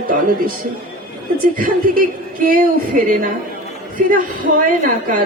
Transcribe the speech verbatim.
তলদেশে, যেখান থেকে কেউ ফেরে না, ফেরা হয় না কার।